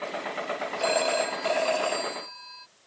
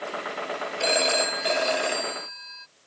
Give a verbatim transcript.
(no speech)